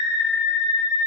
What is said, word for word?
(no speech)